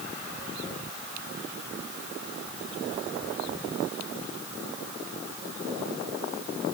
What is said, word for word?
(no speech)